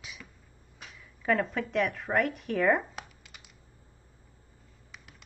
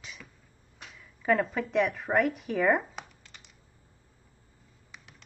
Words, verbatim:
going to put that right here.